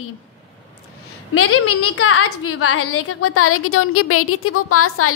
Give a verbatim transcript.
मेरी मिन्नी का आज विवाह है। लेखक बता रहे कि जो उनकी बेटी थी वो पाँच साल